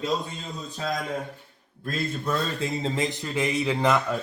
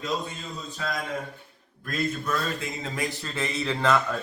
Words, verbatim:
those of you who are trying to breed your birds, they need to make sure they eat a,